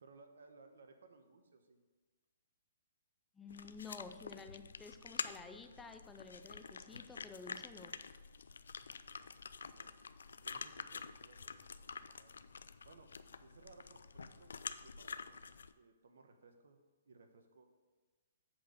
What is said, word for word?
Pero la, la, la arepa no es dulce, ¿o sí? No, generalmente es como saladita y cuando le meten el quesito, pero dulce no. Bueno, es raro porque por ejemplo, yo tomo refresco y refresco